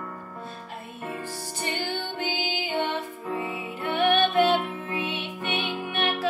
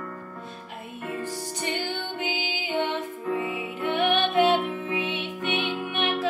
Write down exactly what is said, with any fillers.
I used to be afraid of everything that